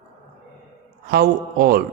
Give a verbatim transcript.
How old?